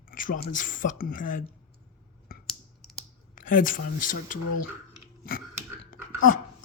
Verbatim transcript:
Drop his fucking head. Heads finally start to roll. Ah,